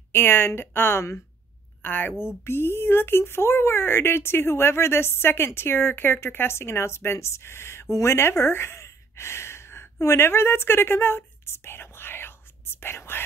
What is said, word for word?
And um, I will be looking forward to whoever the second tier character casting announcements, whenever, whenever that's going to come out. It's been a while. It's been a while.